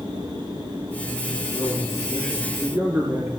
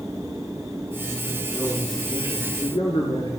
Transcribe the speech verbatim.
The younger men